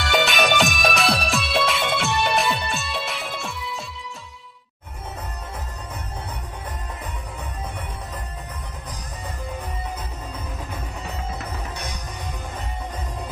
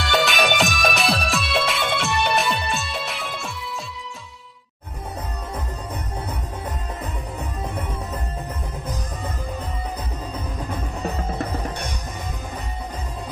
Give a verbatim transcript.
(no speech)